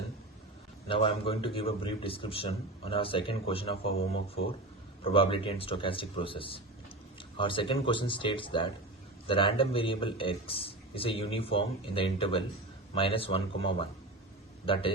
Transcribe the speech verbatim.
Now I am going to give a brief description on our second question of our homework four, probability and stochastic process. Our second question states that the random variable x is a uniform in the interval minus one comma one. That is,